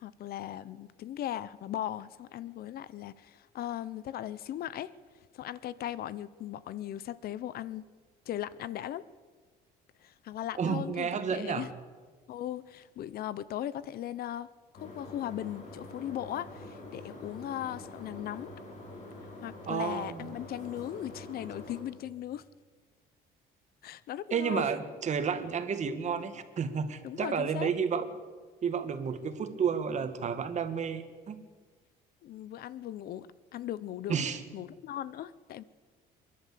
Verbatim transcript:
hoặc là trứng gà hoặc là bò, xong ăn với lại là uh, người ta gọi là xíu mại ấy. Xong ăn cay cay, bỏ nhiều bỏ nhiều sa tế vô, ăn trời lạnh ăn đã lắm. Hoặc là lạnh Ồ, hơn thì nghe có hấp dẫn thể nhở. ô, buổi ờ, buổi tối thì có thể lên ờ, khúc ờ, khu Hòa Bình, chỗ phố đi bộ á, để uống ờ, sữa đậu nành nóng, hoặc Ồ. là ăn bánh tráng nướng. Ở trên này nổi tiếng bánh tráng nướng, nó rất Ê, nhưng ngon. mà trời lạnh ăn cái gì cũng ngon đấy. Đúng Chắc rồi, là chính lên đấy xác. hy vọng hy vọng được một cái food tour gọi là thỏa mãn đam mê. Ừ, vừa ăn vừa ngủ, ăn được ngủ được, ngủ rất ngon nữa. Tại